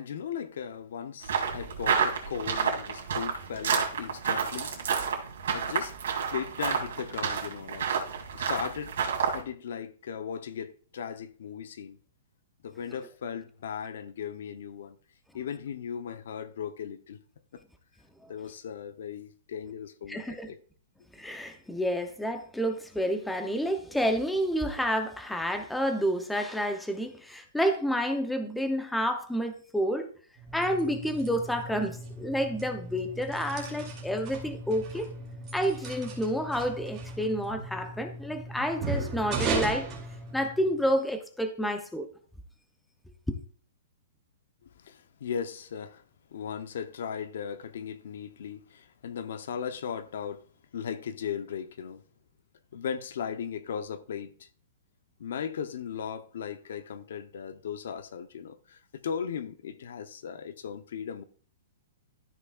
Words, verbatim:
And you know, like uh, once I got a cold and just food fell instantly. I just slipped and hit the ground, you know. Like, started, I did like uh, watching a tragic movie scene. The vendor felt bad and gave me a new one. Even he knew my heart broke a little. That was uh, very dangerous for me. Yes, that looks very funny. Like, tell me you have had a dosa tragedy. Like, mine ripped in half mid fold and became dosa crumbs. Like, the waiter asked, like, everything okay? I didn't know how to explain what happened. Like, I just nodded, like, nothing broke, expect my soul. Yes, uh, once I tried uh, cutting it neatly, and the masala shot out like a jailbreak, you know. Went sliding across the plate. My cousin laughed like I committed uh, dosa assault, you know. I told him it has uh, its own freedom.